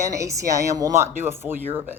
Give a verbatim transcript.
and A C I M will not do a full year of it.